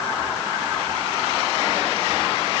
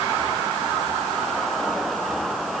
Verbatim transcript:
(no speech)